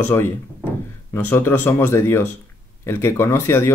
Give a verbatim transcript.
oye. Nosotros somos de Dios. El que conoce a Dios